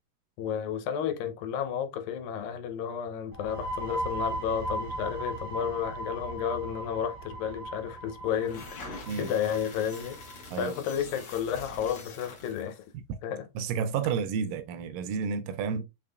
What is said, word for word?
و- وثانوي كان كلها مواقف ايه مع اهلي، اللي هو انت رحت المدرسه النهارده، طب مش عارف ايه، طب مره راح جالهم جواب ان انا ما رحتش بقالي مش عارف اسبوعين كده مم. يعني، فاهمني. ايوه. فالفتره دي كانت كلها حوارات بسبب كده يعني. بس كانت فترة لذيذة، يعني لذيذ ان انت فاهم